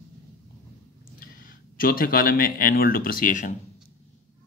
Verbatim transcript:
चौथे कॉलम में annual depreciation.